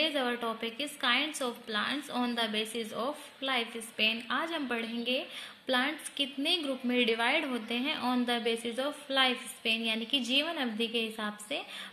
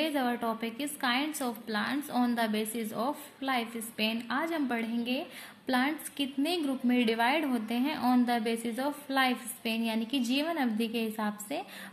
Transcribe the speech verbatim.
Our topic is kinds of plants on the basis of life span. आज हम पढ़ेंगे plants कितने group में डिवाइड होते हैं on the basis of life span, यानी कि जीवन अवधि के हिसाब से